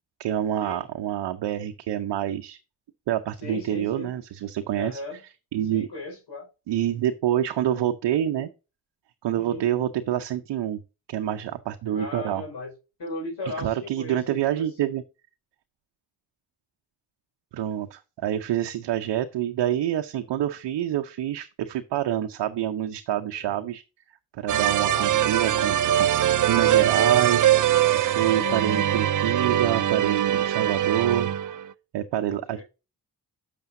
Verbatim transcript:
que é uma, uma B R que é mais pela parte do Sim, sim, interior, né? sim. Não sei se você conhece. Aham. Sim, E, conheço, claro. e depois, quando eu voltei, né? Quando eu voltei, eu Uhum. voltei pela cento e um, que é mais a parte do Ah, litoral. mas pelo E litoral, claro sim, que durante a conheço viagem todas. teve. Pronto. Aí eu fiz esse trajeto e daí, assim, quando eu fiz, eu fiz, eu fui parando, sabe, em alguns estados chaves para dar uma conhecida, como tipo Minas Gerais. Eu fui, parei em Curitiba, parei em Salvador, é, parei lá.